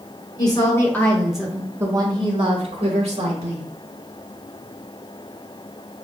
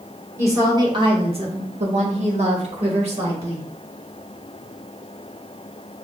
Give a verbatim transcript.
He saw the eyelids of the one he loved quiver slightly.